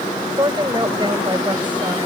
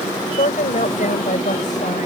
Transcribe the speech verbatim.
Important note there by Doctor